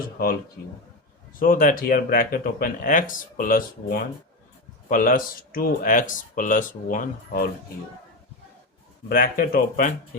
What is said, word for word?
whole cube. So that here bracket open x plus one plus two x plus one whole cube. Bracket open.